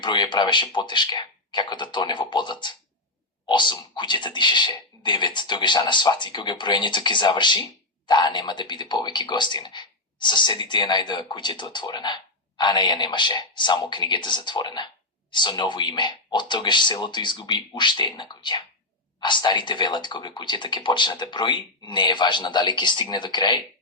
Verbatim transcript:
Број ја правеше потешка, како да тоне во подот. Осум, куќата дишеше. Девет, тогаш Ана свати кога броењето ќе заврши, таа нема да биде повеќе гостин. Соседите ја најдоа куќето отворена. Ана ја немаше, само книгата затворена. Со ново име, од тогаш селото изгуби уште една куќа. А старите велат кога куќата ќе почне да брои, не е важно дали ќе стигне до крај